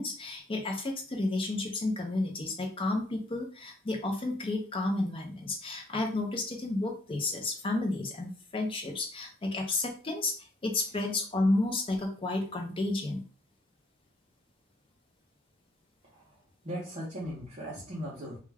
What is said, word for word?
It affects the relationships and communities. Like calm people, they often create calm environments. I have noticed it in workplaces, families, and friendships. Like acceptance, it spreads almost like a quiet contagion. That's such an interesting observation.